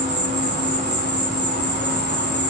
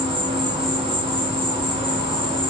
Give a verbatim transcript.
(no speech)